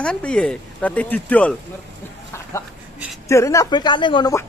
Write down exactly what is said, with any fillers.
Kan piye? Rati didol. Jarene abekane ngono, Pak.